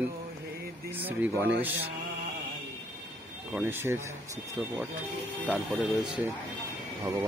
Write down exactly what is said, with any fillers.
শ্রী গণেশ, গণেশের চিত্রপট, তারপরে রয়েছে ভগবান